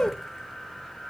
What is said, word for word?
(no speech)